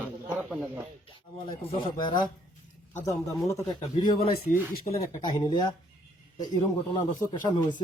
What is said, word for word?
দর্শক ভাইরা, আজ আমরা মূলত একটা ভিডিও বানাইছি স্কুলের একটা কাহিনী লিয়া। এরকম ঘটনা আমরা চোখের সামনে হয়েছে।